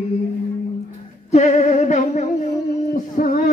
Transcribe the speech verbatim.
chế đông xa